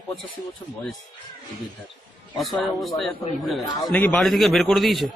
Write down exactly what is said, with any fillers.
পঁচাশি বছর বয়স এই বৃদ্ধার, অসহায় অবস্থায় এখন ঘুরে গেছে নাকি বাড়ি থেকে বের করে দিয়েছে।